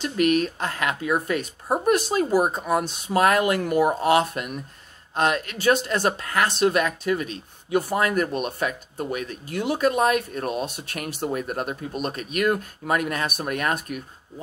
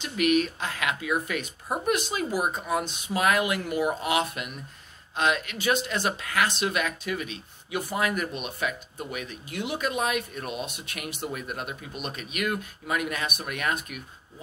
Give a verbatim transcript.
to be a happier face. Purposely work on smiling more often, uh, just as a passive activity. You'll find that it will affect the way that you look at life. It'll also change the way that other people look at you. You might even have somebody ask you,